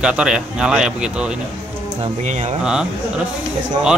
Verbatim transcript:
indikator ya, nyala ya, ya begitu ini. Lampunya nyala. Nah, terus oh